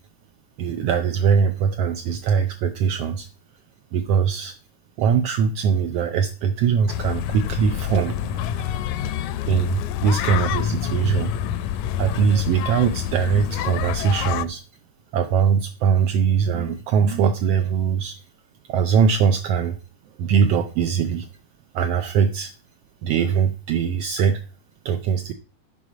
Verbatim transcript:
i- that is very important is that expectations. Because one true thing is that expectations can quickly form in this kind of a situation, at least without direct conversations about boundaries and comfort levels. Assumptions can build up easily and affect the even the said talking stage.